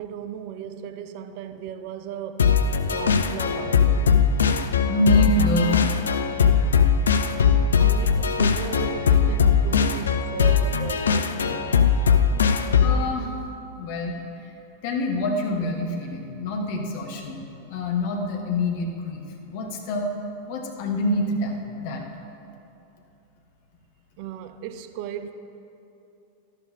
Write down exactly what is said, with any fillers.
I don't know. Yesterday, sometime there was a Need girl. Uh, well, tell me what you're really feeling. Not the exhaustion, uh, not the immediate grief. What's the what's underneath that? That Uh, it's quite